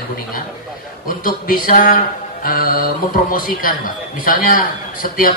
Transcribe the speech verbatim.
Kuningan untuk bisa uh, mempromosikan, Mbak. Misalnya setiap